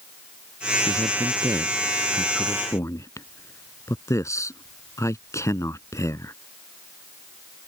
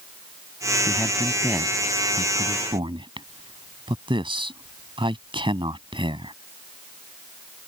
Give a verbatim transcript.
He had been dead, he could have borne it. But this I cannot bear.